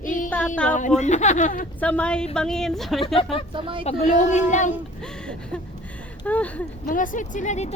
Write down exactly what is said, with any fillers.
itatapon sa may bangin. Sa may pagulungin lang. Mga sweet sila dito.